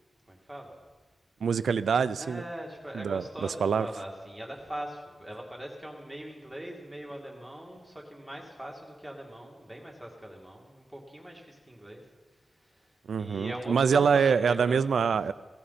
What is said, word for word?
Como é que fala? Musicalidade, assim, né? É, tipo, é Da- das gostosa de palavras. falar assim. E ela é fácil. Ela parece que é um meio inglês, meio alemão, só que mais fácil do que alemão, bem mais fácil que alemão, um pouquinho mais difícil que inglês. E Uhum. é uma Mas outra ela é, é da forma de. mesma.